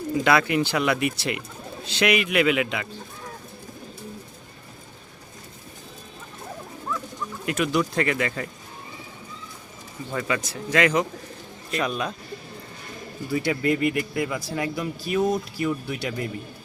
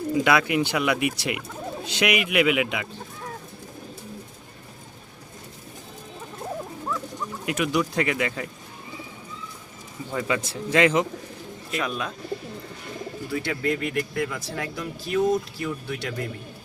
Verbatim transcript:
ডাক ইনশাল্লাহ দিচ্ছেই, সেই লেভেলের ডাক। একটু দূর থেকে দেখাই, ভয় পাচ্ছে। যাই হোক, ইনশাল্লাহ দুইটা বেবি দেখতে পাচ্ছেন, একদম কিউট কিউট দুইটা বেবি।